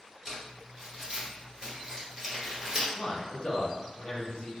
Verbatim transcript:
Come on, Attila. Whenever you